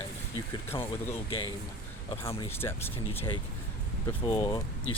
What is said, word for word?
You could come up with a little game of how many steps can you take before you